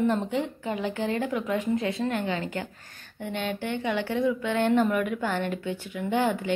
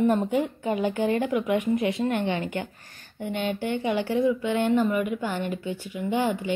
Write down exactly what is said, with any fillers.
നമുക്ക് കടലക്കറിയുടെ പ്രിപ്പറേഷന് ശേഷം ഞാൻ കാണിക്കാം. അതിനായിട്ട് കടലക്കറി പ്രിപ്പയർ ചെയ്യാൻ നമ്മളോടൊരു പാൻ അടുപ്പി വെച്ചിട്ടുണ്ട്. അതിലേക്ക്